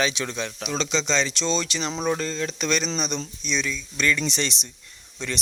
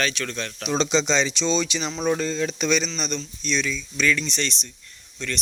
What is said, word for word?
അയച്ചു കൊടുക്കാം. തുടക്കക്കാർ ചോദിച്ച് നമ്മളോട് എടുത്ത് വരുന്നതും ഈ ഒരു ബ്രീഡിംഗ് സൈസ് ഒരു